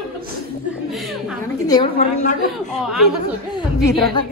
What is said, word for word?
Ini dia orang nak. Oh, apa tu? Fitra tak.